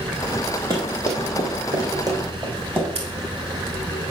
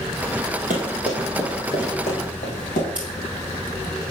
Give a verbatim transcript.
(no speech)